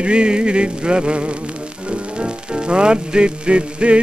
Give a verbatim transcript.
dee dee dee